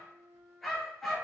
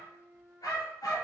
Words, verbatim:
(no speech)